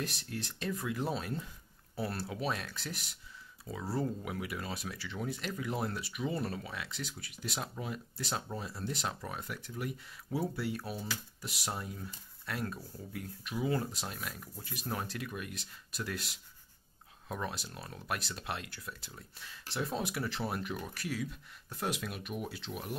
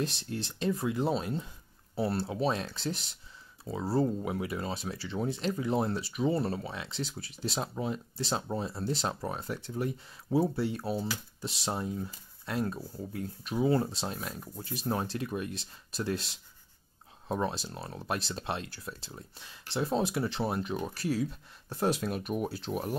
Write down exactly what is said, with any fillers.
This is every line on a y-axis, or a rule when we're doing isometric drawing is every line that's drawn on a y-axis, which is this upright, this upright and this upright effectively, will be on the same angle, will be drawn at the same angle, which is ninety degrees to this horizon line, or the base of the page effectively. So if I was going to try and draw a cube, the first thing I'd draw is draw a line